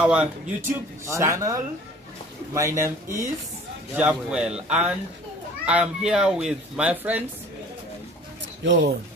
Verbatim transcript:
our YouTube channel. My name is Jabuel, and I am here with my friends. Yo.